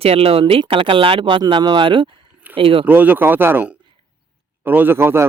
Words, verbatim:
చీరలో ఉంది. కలకల్లాడిపోతుంది అమ్మవారు. ఇగో రోజు అవతారం రోజు అవతారం